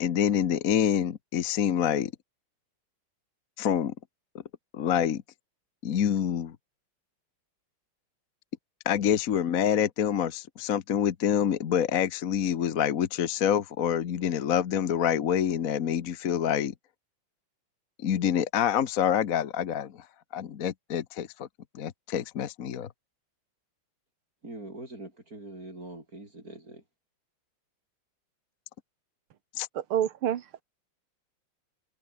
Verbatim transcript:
And then in the end, it seemed like from like you, I guess you were mad at them or s- something with them, but actually it was like with yourself, or you didn't love them the right way, and that made you feel like you didn't. I, I'm sorry, I got, I got, I, that that text fucking that text messed me up. You know, it wasn't a particularly long piece, did they say? Okay.